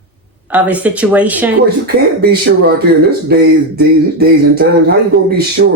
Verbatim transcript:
of a situation. Of course, you can't be sure out there in this days, days, days and times. How you gonna be sure?